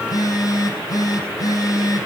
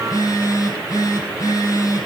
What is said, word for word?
(no speech)